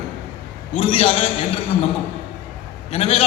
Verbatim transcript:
உறுதியாக என்றென்றும் நம்பும். எனவே